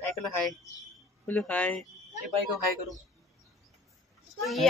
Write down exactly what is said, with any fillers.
काय केलं हाय बोलू हाय हे बाई को हाय करू तो ये